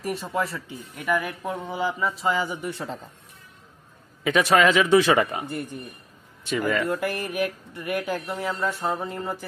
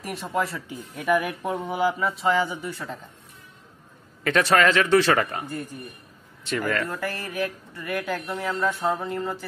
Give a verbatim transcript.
তিনশো পঁয়ষট্টি, এটা রেট পড়বে হলো আপনার ছয় হাজার দুইশো টাকা। এটা ছয় হাজার দুইশো টাকা? জি জি জি ভাই, ওটাই রেট রেট একদমই আমরা সর্বনিম্ন